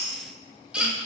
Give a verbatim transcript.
(no speech)